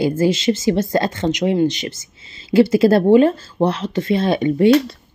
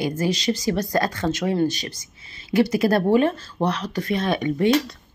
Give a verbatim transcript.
زي الشيبسي بس اتخن شويه من الشيبسي. جبت كده بوله وهحط فيها البيض